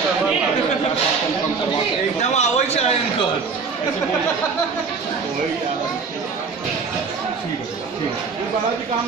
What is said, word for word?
एकदम आवश्यक आहे अंकल। ठीक है ठीक है बालाजी काम